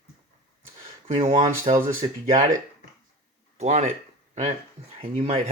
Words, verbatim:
Queen of Wands tells us if you got it, flaunt it, right? And you might